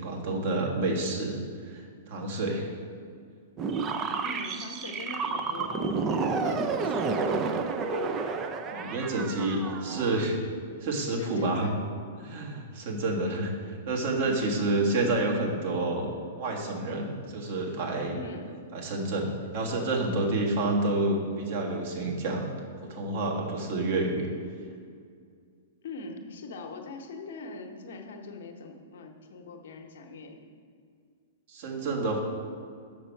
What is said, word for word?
广东的美食糖水。嗯，糖水真的好多。因为整集是是食谱吧，深圳的。那深圳其实现在有很多外省人，就是来来深圳，然后深圳很多地方都比较流行讲普通话，而不是粤语。嗯，是的，我在深圳基本上就没怎么听过别人讲粤语。深圳的